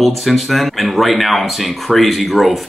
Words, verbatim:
since then, and right now I'm seeing crazy growth